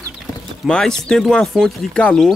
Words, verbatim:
mas tendo uma fonte de calor